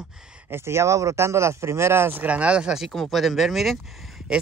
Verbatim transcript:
Este, ya va brotando las primeras granadas, así como pueden ver, miren.